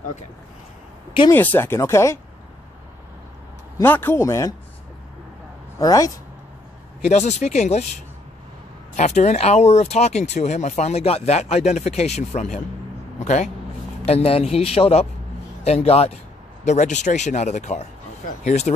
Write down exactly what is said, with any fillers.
Okay. Give me a second, okay? Not cool, man. All right? He doesn't speak English. After an hour of talking to him, I finally got that identification from him, okay? And then he showed up and got the registration out of the car. Okay. Here's the